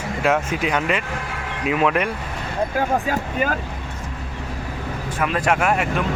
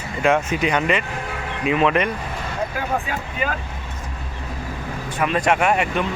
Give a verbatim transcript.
এটা CT hundred new model, সামনে চাকা একদম